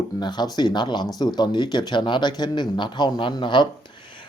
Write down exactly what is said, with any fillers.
นะครับสี่นัดหลังสุดตอนนี้เก็บชนะได้แค่หนึ่งนัดเท่านั้นนะครับ